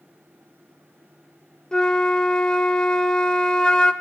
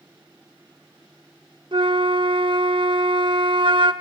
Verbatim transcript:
(no speech)